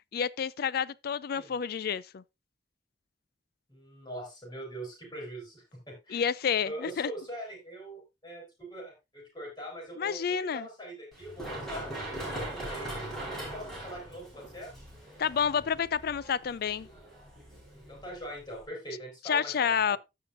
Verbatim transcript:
Ia ter estragado todo o meu Sim. forro de gesso. Nossa, meu Deus, que prejuízo. Ia ser. Uh, Su- Suelen, eu, é, desculpa eu te cortar, mas eu vou, vou ter que dar uma Imagina. saída aqui, eu vou almoçar e posso falar de novo, pode ser? Tá bom, vou aproveitar para almoçar também. Então tá jóia, então. Perfeito. A gente se fala Tchau, mais tarde, tchau. então.